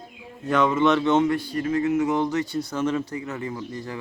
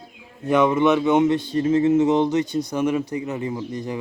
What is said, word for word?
Yavrular bir on beş yirmi günlük olduğu için sanırım tekrar yumurtlayacak.